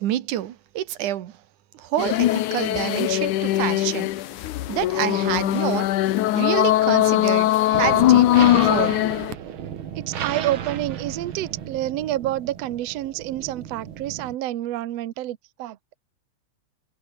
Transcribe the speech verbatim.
Me too. It's a whole ethical dimension to fashion that I had not really considered as deeply before. It's eye opening, isn't it? Learning about the conditions in some factories and the environmental impact.